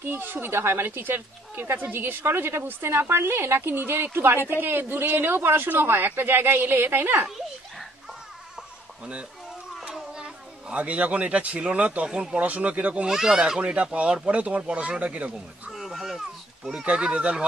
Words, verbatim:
কি সুবিধা হয়, মানে টিচারের কাছে জিজ্ঞেস করো যেটা বুঝতে না পারলে, নাকি নিজের একটু বাড়ি থেকে দূরে এলেও পড়াশোনা হয় একটা জায়গায় এলে, তাই না? মানে আগে যখন এটা ছিল না তখন পড়াশোনা কিরকম হতো, আর এখন এটা পাওয়ার পরে তোমার পড়াশোনাটা কিরকম হচ্ছে? ভালো। পরীক্ষায় কি রেজাল্ট